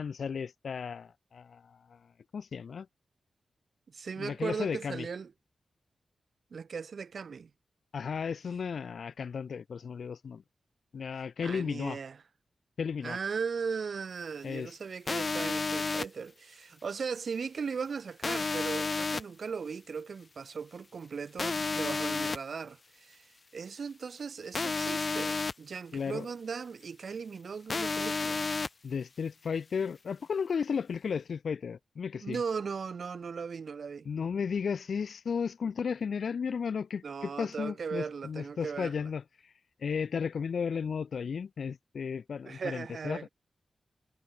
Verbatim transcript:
sale esta, ah, ¿cómo se llama? Sí, me La que le hace acuerdo de que Cami. salió el- la que hace de Cami. Ajá, es una cantante, por eso me olvidó su nombre. La Kylie Ay, ni Minogue. idea. Kylie Minogue. Ah, yo no Es, sabía que ella estaba en Street Fighter. O sea, sí vi que lo iban a sacar, pero creo que nunca lo vi. Creo que me pasó por completo debajo de mi radar. Eso entonces, eso existe. Jean-Claude claro, Van Damme y Kylie Minogue en una película. de Street Fighter. ¿A poco nunca viste la película de Street Fighter? Dime que sí. No, no, no, no la vi, no la vi. No me digas eso, es cultura general, mi hermano. ¿Qué, qué No, tengo pasó? que Me, verla, me tengo que estás verla. fallando. Eh, te recomiendo verla en modo toallín. Este, para, para empezar.